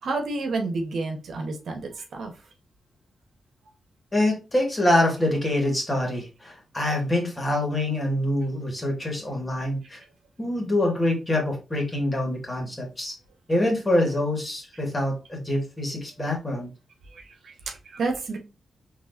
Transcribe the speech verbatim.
How do you even begin to understand that stuff? It takes a lot of dedicated study. I've been following a new researchers online who do a great job of breaking down the concepts, even for those without a deep physics background. That's